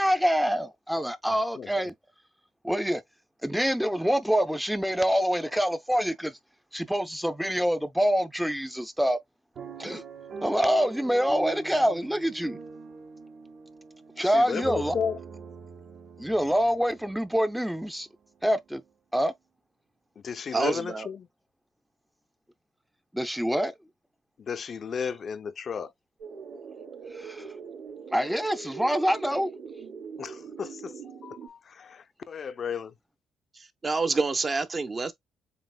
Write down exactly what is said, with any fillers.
Chicago. I was like, oh, okay. Well, yeah. And then there was one part where she made it all the way to California because she posted some video of the palm trees and stuff. I'm like, oh, you made it all the way to Cali. Look at you. Child, you're a, long, you're a long way from Newport News. Hampton. Huh? Did she live in the truck? Does she what? Does she live in the truck? I guess, as far as I know. Go ahead, Braylon. No, I was going to say, I think Les